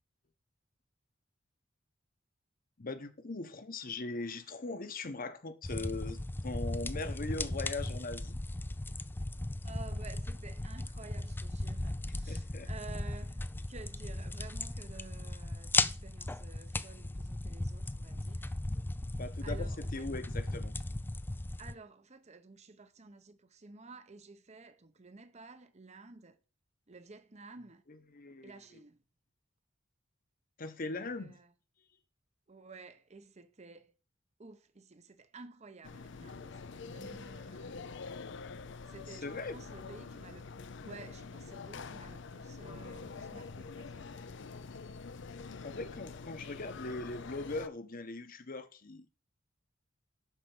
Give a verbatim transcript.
Bah du coup, France, j'ai j'ai trop envie que tu me racontes euh, ton merveilleux voyage en Asie. Ah ouais, c'était incroyable, je te jure. Euh, que dire? Vraiment que de- d'expériences euh, folles les unes que les autres, on va dire. Bah tout d'abord, Alors, en c'était où fait, exactement? alors, en fait, euh, donc je suis partie en Asie pour six mois et j'ai fait donc le Népal, l'Inde, le Vietnam et la Et Chine. t'as fait Donc, l'Inde? euh, ouais, et c'était ouf ici, mais c'était incroyable. C'était, c'était, C'est je vrai? pense, le pays qui m'a le plus, ouais, je pense que c'est le pays qui m'a le plus, euh, le plus marqué, on va dire. En vrai, quand, quand je regarde les, les vlogueurs ou bien les youtubeurs qui,